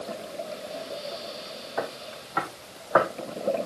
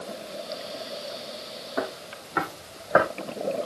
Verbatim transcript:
(no speech)